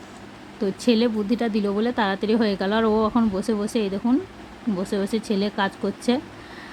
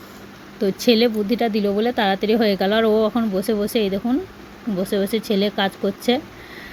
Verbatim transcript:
তো ছেলে বুদ্ধিটা দিল বলে তাড়াতাড়ি হয়ে গেল। আর ও এখন বসে বসে এই দেখুন বসে বসে ছেলে কাজ করছে।